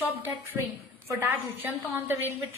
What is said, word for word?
stop that train. For that, you jumped on the railway